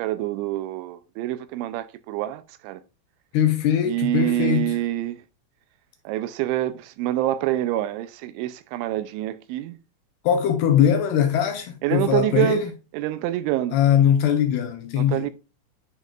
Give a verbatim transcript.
cara, do, do... dele, eu vou te mandar aqui por WhatsApp, cara. Perfeito, perfeito. E aí você vai, manda lá para ele, ó, esse, esse camaradinho aqui. Qual que é o problema da caixa? Ele não tá ligando, ele? ele não tá ligando. Ah, não tá ligando, entendi. Não tá ligando.